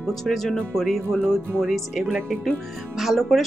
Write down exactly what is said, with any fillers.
কচুরের জন্য করি হলুদ মরিচ এগুলাকে একটু ভালো করে